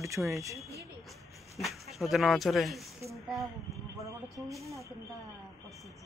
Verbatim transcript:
छुई सजना गचरे